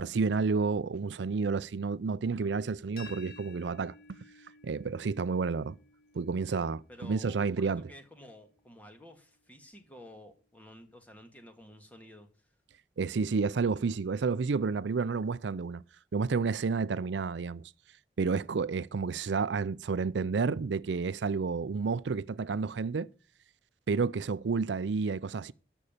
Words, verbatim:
perciben algo, un sonido, algo así, no, no tienen que mirarse al sonido porque es como que los ataca. Eh, pero sí, está muy buena la verdad, porque comienza, comienza Pero ya por lo intrigante. que es como, como algo físico, o, no, o sea, no entiendo como un sonido. Eh, sí, sí, es algo físico, es algo físico, pero en la película no lo muestran de una, lo muestran en una escena determinada, digamos. Pero es, co- es como que se da a sobreentender de que es algo, un monstruo que está atacando gente, pero que se oculta de día y cosas así.